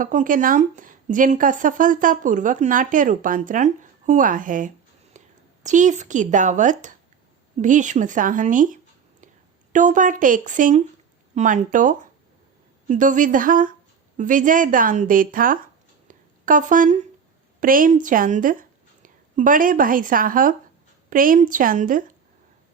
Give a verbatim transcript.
लेखकों के नाम जिनका सफलतापूर्वक नाट्य रूपांतरण हुआ है। चीफ की दावत, भीष्म साहनी, टोबा टेक सिंह, मंटो, दुविधा, विजयदान देथा, कफन, प्रेमचंद, बड़े भाई साहब, प्रेमचंद,